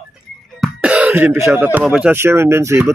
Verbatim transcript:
Siyempre shoutout mga bansa, Sharon Benzi.